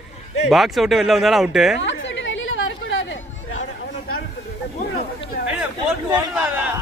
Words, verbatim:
Box விட்டு வெளில வந்தாலும் அவுட்டு. பாக்ஸ் விட்டு வெளியில வர கூடாது.